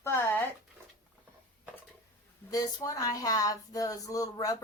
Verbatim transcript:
But this one, I have those little rubber